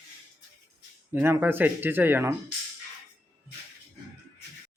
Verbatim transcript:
ഇനി നമുക്കത് സെറ്റ് ചെയ്യണം.